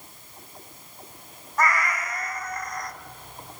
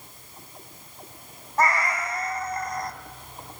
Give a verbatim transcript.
(no speech)